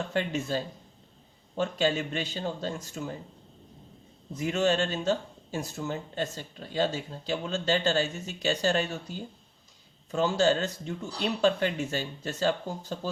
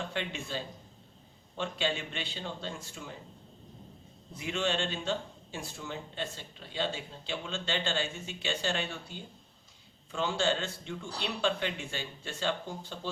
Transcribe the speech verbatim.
perfect design or calibration of the instrument, zero error in the instrument etc. यहाँ देखना क्या बोला, that arises, ये कैसे arise होती है, from the errors due to imperfect design. जैसे आपको सपोज